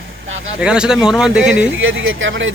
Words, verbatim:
এখানে সাথে আমি হনুমান দেখিনি। এদিকে ক্যামেরায়